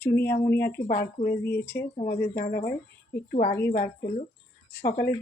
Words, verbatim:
চুনিয়া মুনিয়াকে বার করে দিয়েছে তোমাদের দাদাভাই, একটু আগেই বার করলো। সকালে